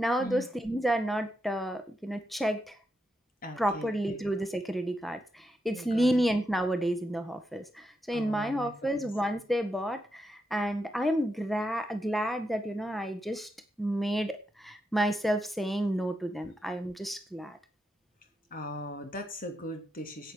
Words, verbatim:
Now those Mm. things are not uh, you know checked Okay. properly through the security guards. It's Got it. lenient nowadays in the office. So in my Oh my office, goodness. once they bought, and I am gra- glad that you know I just made myself saying no to them. I am just glad. Oh, that's a good decision.